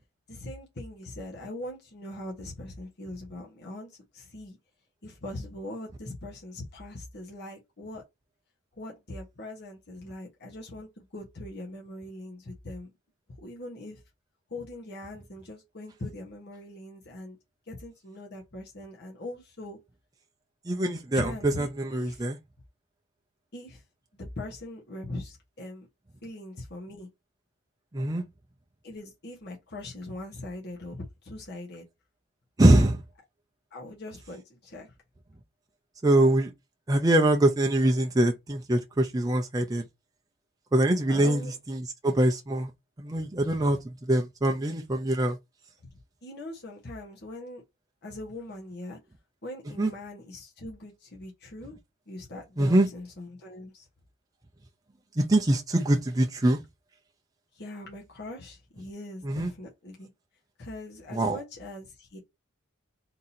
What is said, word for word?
The same thing you said. I want to know how this person feels about me. I want to see, if possible, what this person's past is like, what what their present is like. I just want to go through their memory lanes with them, even if holding their hands and just going through their memory lanes and getting to know that person, and also Even if there are trying unpleasant memories there. if the person reps um feelings for me, Mm-hmm. if it's if my crush is one sided or two sided, I would just want to check. So, would- have you ever gotten any reason to think your crush is one sided? Because I need to be learning these Um, things small by small. I'm not. I don't know how to do them, so I'm learning from you now. you know, sometimes when, as a woman, yeah, when a Mm-hmm. man is too good to be true, you start Mm-hmm. doubting sometimes. You think it's too good to be true? Yeah, my crush, he is Mm-hmm. definitely. Because as Wow. much as he